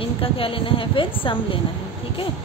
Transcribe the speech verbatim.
इनका क्या लेना है, फिर सम लेना है, ठीक है।